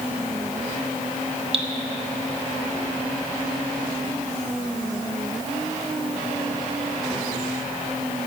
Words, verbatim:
(no speech)